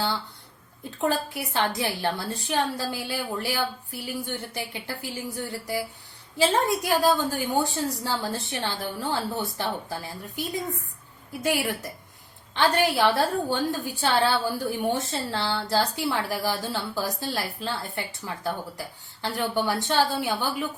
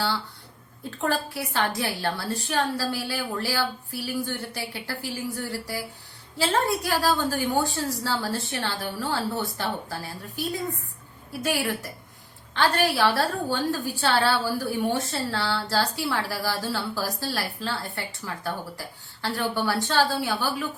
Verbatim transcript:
ಇಟ್ಕೊಳಕ್ಕೆ ಸಾಧ್ಯ ಇಲ್ಲ. ಮನುಷ್ಯ ಅಂದ ಮೇಲೆ ಒಳ್ಳೆಯ ಫೀಲಿಂಗ್ಸು ಇರುತ್ತೆ, ಕೆಟ್ಟ ಫೀಲಿಂಗ್ಸು ಇರುತ್ತೆ, ಎಲ್ಲ ರೀತಿಯಾದ ಒಂದು ಇಮೋಷನ್ಸ್ ನ ಮನುಷ್ಯನಾದವನು ಅನುಭವಿಸ್ತಾ ಹೋಗ್ತಾನೆ. ಅಂದ್ರೆ ಫೀಲಿಂಗ್ಸ್ ಇದ್ದೇ ಇರುತ್ತೆ. ಆದ್ರೆ ಯಾವ್ದಾದ್ರು ಒಂದು ವಿಚಾರ, ಒಂದು ಇಮೋಷನ್ ನ ಜಾಸ್ತಿ ಮಾಡಿದಾಗ ಅದು ನಮ್ಮ ಪರ್ಸನಲ್ ಲೈಫ್ ನ ಎಫೆಕ್ಟ್ ಮಾಡ್ತಾ ಹೋಗುತ್ತೆ. ಅಂದ್ರೆ ಒಬ್ಬ ಮನುಷ್ಯ ಆದವನು ಯಾವಾಗ್ಲೂ